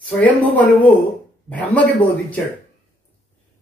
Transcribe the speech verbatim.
స్వయంభు మనువు బ్రహ్మకి బోధించాడు.